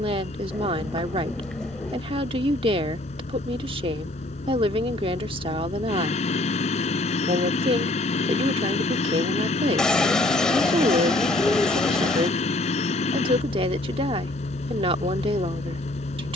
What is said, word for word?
Land is mine by right, and how do you dare to put me to shame by living in grander style than I? One would think that you were trying to be king in my place, and to live, you will be shepherd until the day that you die, and not one day longer.